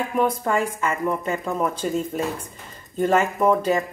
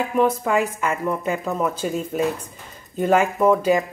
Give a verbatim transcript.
Like more spice, add more pepper, more chili flakes. You like more depth,